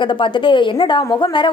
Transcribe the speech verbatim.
பார்த்துட்டு என்னடா முகம் வேற